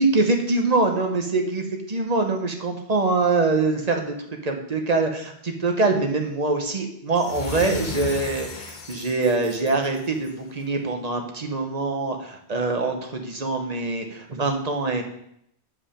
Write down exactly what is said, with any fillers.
Qu'effectivement, non, mais c'est qu'effectivement, non, mais je comprends, hein, heu, faire des trucs un peu cal un petit peu calme, mais même moi aussi. Moi, en vrai, j'ai j'ai, heu, j'ai arrêté de bouquiner pendant un petit moment, heu, entre disons mes vingt ans et